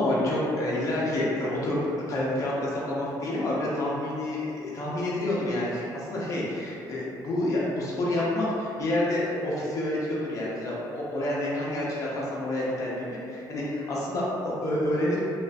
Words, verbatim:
Ama çok, eee, illaki e oturup kalem kâğıt hesaplamak değil ama böyle tahmini eee, tahmin ediyordum yani. Aslında şey, eee, bu ya bu sporu yapmak bir yerde o fiziği öğretiyordur yani mesela o oraya ne hangi açıyla atarsam oraya gider gibi. Hani aslında o ö öğrenir